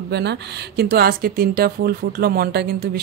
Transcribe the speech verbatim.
ফুটবে না, কিন্তু আজকে তিনটা ফুল ফুটলো, মনটা কিন্তু